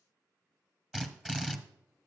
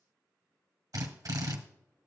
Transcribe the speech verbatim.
(no speech)